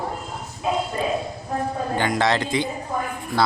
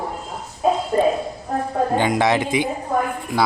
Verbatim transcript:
രണ്ടായിരത്തി